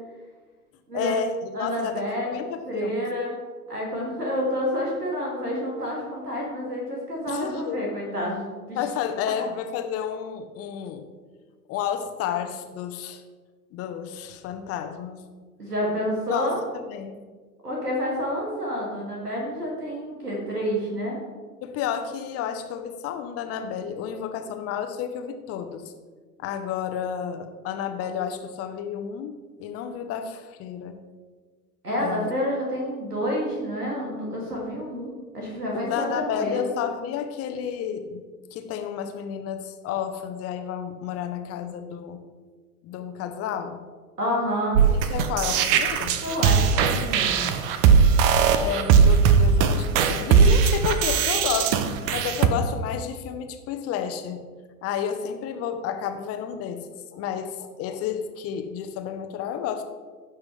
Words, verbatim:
É, A nossa, da já tem cinquenta filmes. terceira. Aí quando eu tô só esperando, vai juntar os contatos, mas aí depois que as horas não vê, coitado. Vai, Bicho fa- é, vai fazer um, um, um All Stars dos, dos fantasmas. já Gosto pensou? também. Porque vai só lançando. Na Annabelle já tem o quê? Três, né? E o pior é que eu acho que eu vi só um da Annabelle. O Invocação do Mal eu sei que eu vi todos. Agora, Annabelle eu acho que eu só vi um e não vi o da Freira. É, da É. Freira já tem dois, né? Eu só vi um. Acho que já O vai da ser o Annabelle eu terceiro. só vi aquele que tem umas meninas órfãs e aí vão morar na casa do, do casal. Aham, Esse é qual? É o primeiro? eu acho que é esse mesmo. É, do que Deus continua. Nem sei por quê, porque eu gosto. Mas é que eu gosto mais de filme tipo slasher. Aí eu sempre vou, acabo vendo um desses. Mas esses que de sobrenatural eu gosto.